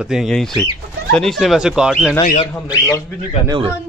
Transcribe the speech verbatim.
हैं यहीं से। शनीश ने वैसे काट लेना यार, हमने ग्लव्स भी नहीं पहने हुए।